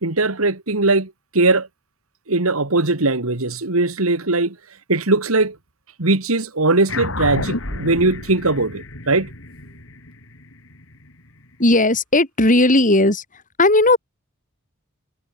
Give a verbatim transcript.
interpreting like care in opposite languages, which like, like it looks like, which is honestly tragic when you think about it, right? Yes, it really is. And you know,